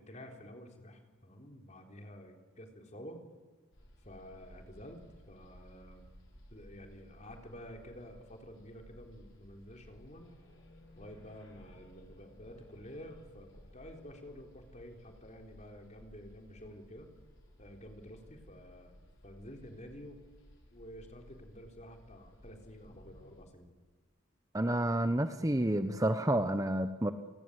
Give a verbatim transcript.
كنت لاعب في الاول سباحه تمام، بعديها جات لي اصابه فاعتزلت. ف يعني قعدت بقى كده فتره كبيره كده ما بنزلش عموما لغايه بقى ما لما بدات الكليه، فكنت عايز بقى شغل بارت تايم حتى يعني بقى جنب جنب شغلي وكده آه، جنب دراستي. ف... فنزلت النادي و- واشتغلت كمدرب سباحه بتاع ثلاث سنين اعتقد او اربع سنين. انا عن نفسي بصراحه انا اتمرنت